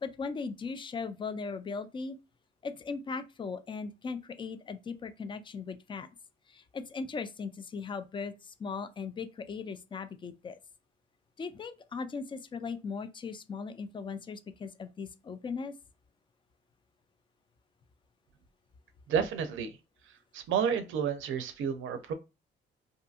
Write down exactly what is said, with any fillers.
But when they do show vulnerability, it's impactful and can create a deeper connection with fans. It's interesting to see how both small and big creators navigate this. Do you think audiences relate more to smaller influencers because of this openness? Definitely. Smaller influencers feel more appro-